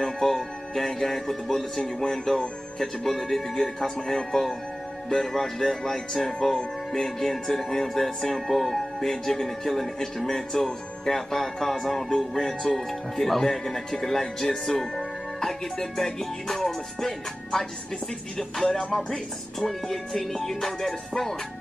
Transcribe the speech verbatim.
Info. Gang gang, put the bullets in your window. Catch a bullet if you get it, cost my info. Better roger that like tenfold. Been getting to the hymns that simple. Been jigging and killing the instrumentals. Got five cars, I don't do rentals. Get it back and I kick it like jitsu. I get that bag and you know I'ma spend it. I just spent sixty to flood out my wrist. twenty eighteen and you know that it's fun.